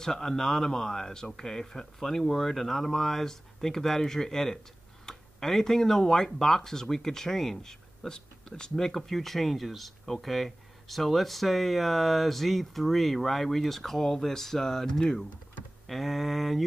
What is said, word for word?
to anonymize, okay? F funny word, anonymize. Think of that as your edit. Anything in the white boxes we could change. Let's let's make a few changes, okay? So let's say uh, Z three, right? We just call this uh, new, and you